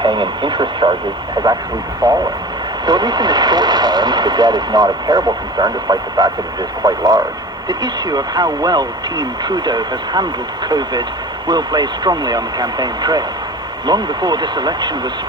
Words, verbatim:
and interest charges has actually fallen. So at least in the short term, the debt is not a terrible concern, despite the fact that it is quite large. The issue of how well Team Trudeau has handled COVID will play strongly on the campaign trail. Long before this election was